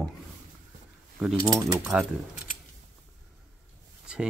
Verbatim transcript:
그리고 요 가드 체인